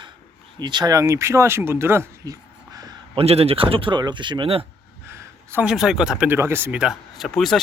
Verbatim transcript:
이 차량이 필요하신 분들은 언제든지 가족 투어 연락 주시면은 성심성의껏 답변드리도록 하겠습니다. 자, 보이사